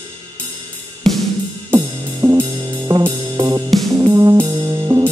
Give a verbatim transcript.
(no speech)